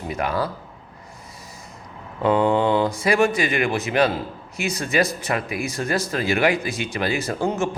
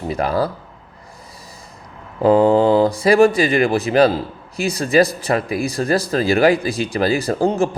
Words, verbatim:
입니다. 어, 세 번째 줄에 보시면 he suggests 할 때 이 suggest는 여러 가지 뜻이 있지만 여기서는 언급